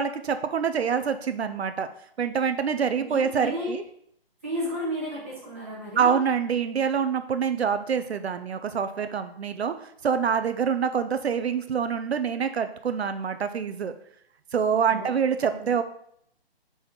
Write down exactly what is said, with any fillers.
వాళ్ళకి చెప్పకుండా చేయాల్సొచ్చిందనమాట. వెంట వెంటనే ఏంటండి? జరిగిపోయేసరికి ఫీస్ గూడా మీరే కట్టేసుకున్నారా మరి? అవునండి. ఇండియాలో ఉన్నప్పుడు నేను జాబ్ చేసేదాన్ని ఒక సాఫ్ట్‌వేర్ కంపెనీలో. సో, నా దగ్గరున్న కొంత సేవింగ్స్‌లో నుండి నేనే కట్టుకున్నా అనమాట ఫీజు. సో, అంటే వీళ్ళు చెప్తే